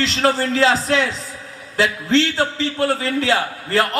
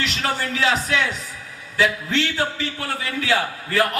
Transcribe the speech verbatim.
Constitution of India says that we, the people of India, we are